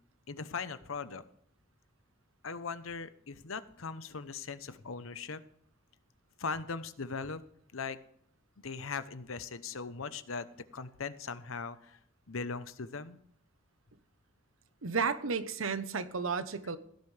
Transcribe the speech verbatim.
In the final product, I wonder if that comes from the sense of ownership fandoms develop, like they have invested so much that the content somehow belongs to them. That makes sense psychological,